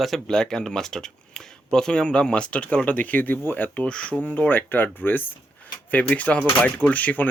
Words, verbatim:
আছে black and mustard. প্রথমে আমরা মাস্টার্ড কালারটা দেখিয়ে দিব। এত সুন্দর একটা ড্রেস, ফেব্রিক্সটা হবে হোয়াইট গোল্ড শিফনের